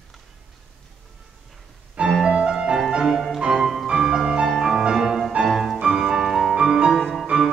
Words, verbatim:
(no speech)